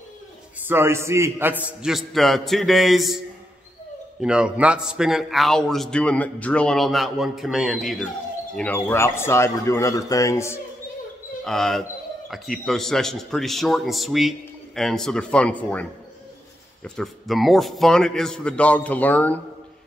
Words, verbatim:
So you see, that's just uh, two days, you know, not spending hours doing the, drilling on that one command either. You know, we're outside, we're doing other things. Uh, I keep those sessions pretty short and sweet, and so they're fun for him. If they're, the more fun it is for the dog to learn,